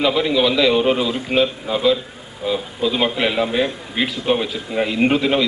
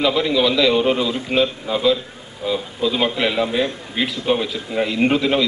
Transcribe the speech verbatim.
நபர் இங்க வந்த ஒரு ஒரு உறுப்பினர் நபர் பொதுமக்கள் எல்லாமே வீடு சுத்தம் வச்சிருக்காங்க. இன்று தினம்